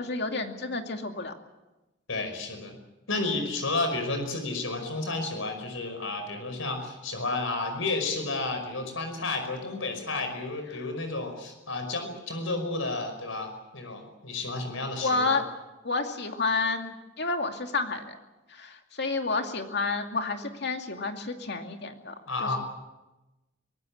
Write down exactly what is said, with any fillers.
就是有点真的接受不了。对，是的。那你除了比如说你自己喜欢中餐，喜欢就是啊、比如说像喜欢啊、粤式的，比如川菜，比如东北菜，比如比如那种啊、江江浙沪的，对吧？那种你喜欢什么样的食物？我我喜欢，因为我是上海人，所以我喜欢，我还是偏喜欢吃甜一点的，就是啊